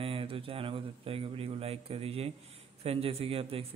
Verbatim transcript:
तो चैनल को सब्सक्राइब कर, वीडियो को लाइक कर दीजिए। फ्रेंड जैसे कि आप देख सकते